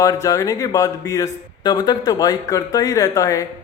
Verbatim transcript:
और जागने के बाद भी तब तक तबाही करता ही रहता है।